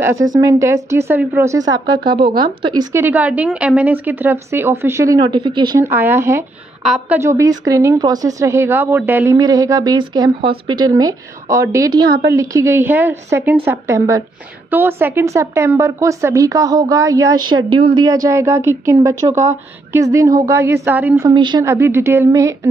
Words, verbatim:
Assessment test, ये सभी process आपका कब होगा। तो इसके रिगार्डिंग एम एन एस की तरफ से ऑफिशियली नोटिफिकेशन आया है। आपका जो भी स्क्रीनिंग प्रोसेस रहेगा वो दिल्ली में रहेगा, बेस कैंप हॉस्पिटल में, और डेट यहाँ पर लिखी गई है सेकंड सितंबर। तो सेकंड सितंबर को सभी का होगा या शेड्यूल दिया जाएगा कि किन बच्चों का किस दिन होगा, ये सारी इन्फॉर्मेशन अभी डिटेल में